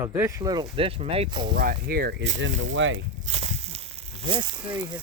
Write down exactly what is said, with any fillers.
This little, this maple right here is in the way. This tree has